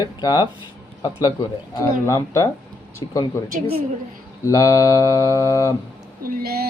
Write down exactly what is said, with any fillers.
Calf পাতলা করে আর লামটা চিকন করে, ঠিক আছে? লাম